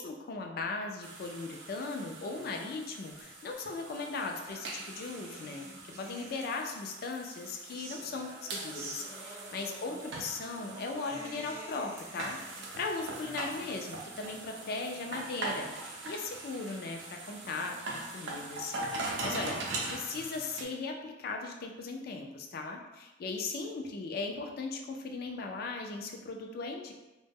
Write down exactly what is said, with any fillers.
com a base de poliuretano ou marítimo não são recomendados para esse tipo de uso, né? Porque podem liberar substâncias que não são seguras. Mas outra opção é o óleo mineral próprio, tá? Para uso culinário mesmo, que também protege a madeira e é seguro, né? Para contato com comidas. Mas olha, precisa ser reaplicado de tempos em tempos, tá? E aí sempre é importante conferir na embalagem se o produto é indicado